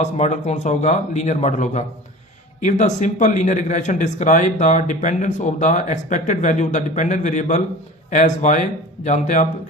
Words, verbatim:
Model कौन सा होगा, लीनियर मॉडल होगा। If the simple linear regression describe the dependence of the expected value of the dependent variable as Y, जानते हैं आप